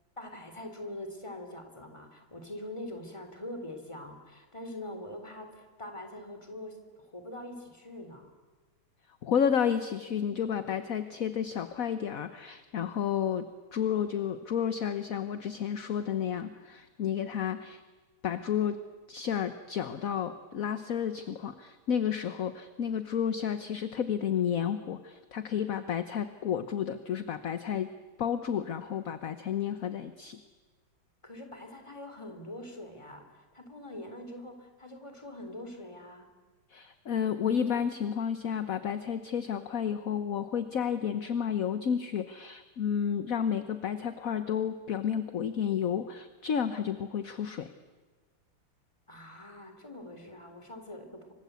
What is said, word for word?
大白菜出的馅的饺子了嘛，我听说那种馅特别香，但是呢，我又怕大白菜和猪肉活不到一起去呢。活得到一起去，你就把白菜切的小块一点儿，然后猪肉就猪肉馅就像我之前说的那样，你给它把猪肉馅搅到拉丝儿的情况，那个时候那个猪肉馅其实特别的黏糊，它可以把白菜裹住的，就是把白菜包住，然后把白菜粘合在一起。可是白菜它有很多水呀，它碰到盐了之后，它就会出很多水呀。呃，我一般情况下把白菜切小块以后，我会加一点芝麻油进去，嗯，让每个白菜块都表面裹一点油，这样它就不会出水。啊，这么回事啊！我上次有一个朋